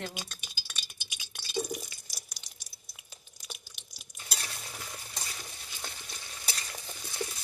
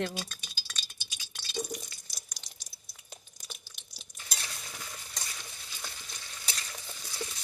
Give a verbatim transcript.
zéro.